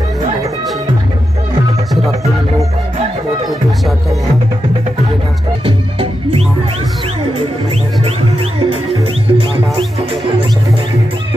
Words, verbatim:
बहुत अच्छी शिवरात्रि में लोग बहुत दूर दूर से आकर यहाँ डीजे डांस करते हैं। हम इस बाबा दर्शन करेंगे।